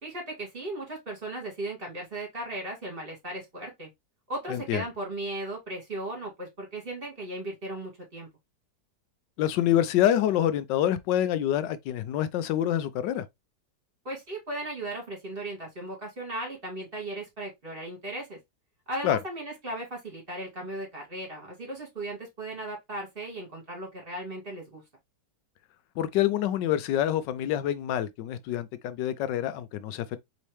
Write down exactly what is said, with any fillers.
Fíjate que sí, muchas personas deciden cambiarse de carrera si el malestar es fuerte. Otros se quedan Entiendo. por miedo, presión o pues porque sienten que ya invirtieron mucho tiempo. ¿Las universidades o los orientadores pueden ayudar a quienes no están seguros de su carrera? Pues sí, pueden ayudar ofreciendo orientación vocacional y también talleres para explorar intereses. Además, Claro. también es clave facilitar el cambio de carrera, así los estudiantes pueden adaptarse y encontrar lo que realmente les gusta. ¿Por qué algunas universidades o familias ven mal que un estudiante cambie de carrera aunque no sea feliz?